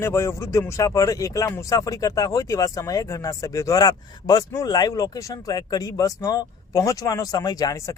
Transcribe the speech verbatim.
વયોવૃદ્ધ મુસાફર એકલા મુસાફરી કરતા હોય તેવા સમયે ઘરના સભ્યો દ્વારા બસનું લાઈવ લોકેશન ટ્રેક કરી બસનો પહોંચવાનો સમય જાણી શકે